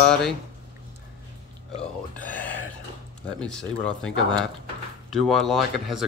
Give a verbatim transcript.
Buddy. Oh, Dad. Let me see what I think of that. Do I like it? Has a